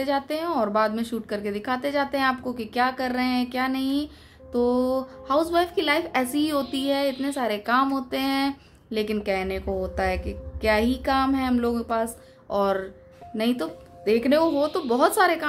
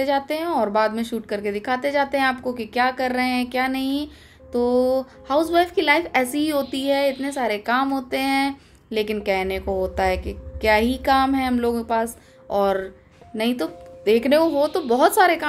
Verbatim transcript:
जाते हैं और बाद में शूट करके दिखाते जाते हैं आपको कि क्या कर रहे हैं क्या नहीं। तो हाउसवाइफ की लाइफ ऐसी ही होती है, इतने सारे काम होते हैं, लेकिन कहने को होता है कि क्या ही काम है हम लोगों के पास, और नहीं तो देखने को हो तो बहुत सारे काम